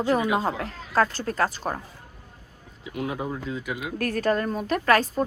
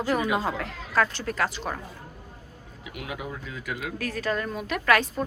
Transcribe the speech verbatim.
তবে অন্য হবে কারচুপি কাজ করা, অন্যটা হবে ডিজিটালের ডিজিটালের মধ্যে প্রাইস